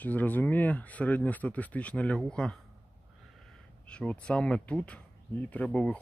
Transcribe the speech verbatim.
Чи зрозуміє середньостатистична лягуха, що от саме тут їй треба виходити.